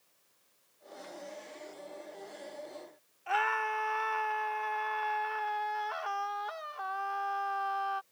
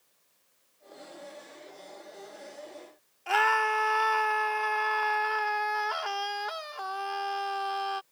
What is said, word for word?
(no speech)